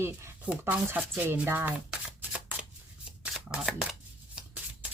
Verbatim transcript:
ถูกต้องชัดเจนได้